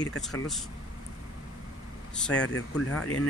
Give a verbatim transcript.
لك تخلص الصيادير كلها، لأن